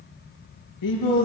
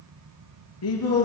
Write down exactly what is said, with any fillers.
People